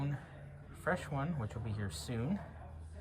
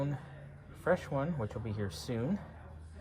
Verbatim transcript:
fresh one, which will be here soon.